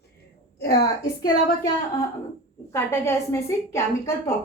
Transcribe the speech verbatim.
इसके अलावा क्या काटा गया इसमें से, केमिकल प्रॉपर्टी